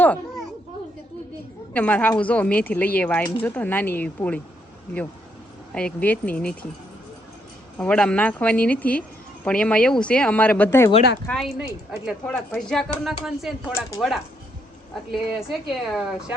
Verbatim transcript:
મારા હાહુ જો મેથી લઈ આવ્યા એમ જોતો નાની એવી પૂળી જો આ એક વેચની નથી વડામાં નાખવાની નથી પણ એમાં એવું છે અમારે બધાય વડા ખાય નહીં એટલે થોડાક ભજીયા કરી નાખવાનું છે ને થોડાક વડા એટલે છે કે